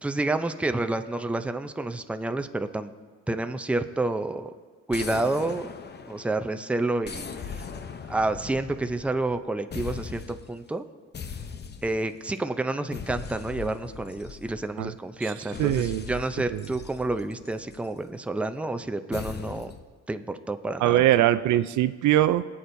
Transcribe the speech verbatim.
pues digamos que rela- nos relacionamos con los españoles, pero tam- tenemos cierto cuidado, o sea, recelo y ah, siento que sí es algo colectivo hasta cierto punto. Eh, sí, como que no nos encanta, ¿no? Llevarnos con ellos y les tenemos desconfianza. Entonces, Sí, yo no sé sí. tú cómo lo viviste así como venezolano o si de plano no te importó para A nada. ver, al principio